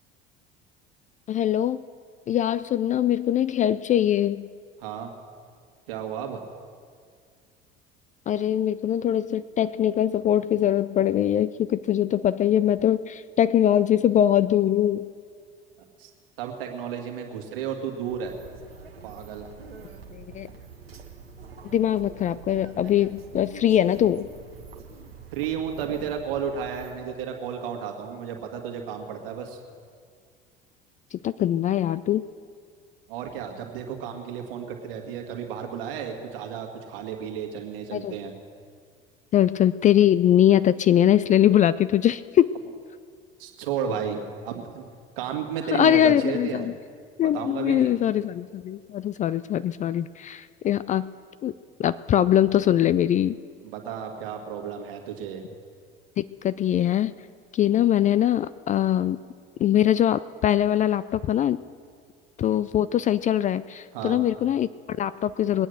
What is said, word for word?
Hello. यार सुनना, मेरे को ना एक हेल्प चाहिए। हाँ। क्या हुआ अब? अरे मेरे को ना थोड़ा सा टेक्निकल सपोर्ट की जरूरत पड़ गई है, क्योंकि तुझे तो पता ही है मैं तो टेक्नोलॉजी से बहुत दूर हूँ। सब टेक्नोलॉजी में घुस रहे और तू दूर है। पागल। अरे, दिमाग मत खराब कर अभी। फ्री है ना तू? फ्री हूँ तभी तेरा कॉल उठाया है, नहीं तो तेरा कॉल कहाँ उठाता हूँ। मुझे पता है तुझे काम पड़ता है बस। कितना गंदा है यार तू। और क्या, जब देखो काम के लिए फोन करती रहती है। कभी बाहर बुलाया है? कुछ आजा, कुछ खा ले पी ले, चलने अरे चलते हैं। चल चल, तेरी नीयत अच्छी नहीं है ना, इसलिए नहीं बुलाती तुझे। छोड़ भाई। अब काम में तेरी अरे नीयत अरे अच्छी रहती है? बताऊंगा भी नहीं। Sorry sorry sorry sorry sorry sorry sorry sorry. अब प्रॉब्लम तो सुन ले मेरी। बता, क्या प्रॉब्लम है तुझे? दिक्कत ये है कि ना मैंने ना अ, मेरा जो पहले वाला लैपटॉप है ना, तो वो तो सही चल रहा है। तो ना हाँ। मेरे को ना एक लैपटॉप की ज़रूरत